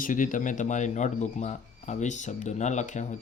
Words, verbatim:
સુધી તમે તમારી નોટબુકમાં આ વીસ શબ્દો ન લખ્યા હોય